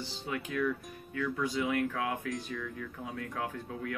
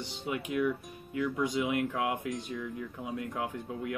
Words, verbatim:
like your your Brazilian coffees, your your Colombian coffees, but we